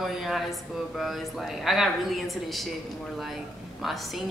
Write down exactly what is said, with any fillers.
When you're in high school, bro, it's like I got really into this shit more like my senior